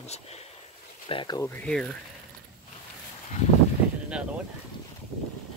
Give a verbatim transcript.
Back over here. And another one.